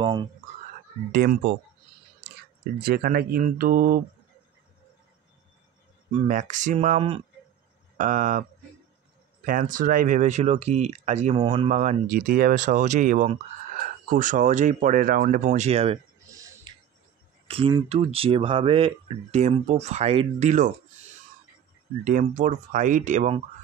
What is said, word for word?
এবং ডেম্পো, যেখানে কিন্তু ম্যাক্সিমাম ফ্যান্সরাই ভেবেছিল কি আজকে মোহনবাগান জিতে যাবে সহজেই এবং খুব সহজেই পরের রাউন্ডে পৌঁছে যাবে, কিন্তু যেভাবে ডেম্পো ফাইট দিল, ডেম্পোর ফাইট এবং